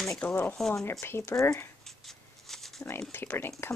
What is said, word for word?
Make a little hole in your paper. My paper didn't come